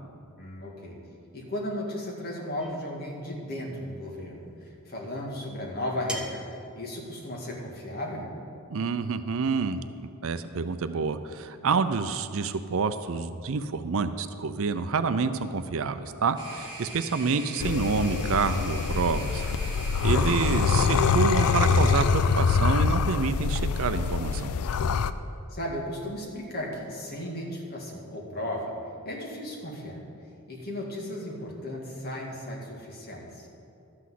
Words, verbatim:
Hum, ok. E quando a notícia traz um áudio de alguém de dentro do governo, falando sobre a nova regra, isso costuma ser confiável? Uhum. Essa pergunta é boa. Áudios de supostos de informantes do governo raramente são confiáveis, tá? Especialmente sem nome, cargo ou provas. Eles circulam para causar preocupação e não permitem checar a informação. Sabe, eu costumo explicar que, sem identificação ou prova, é difícil confiar e que notícias importantes saem em sites oficiais.